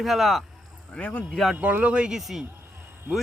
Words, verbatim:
খেলা আমি এখন বিরাট বড় লোক হয়ে গেছি।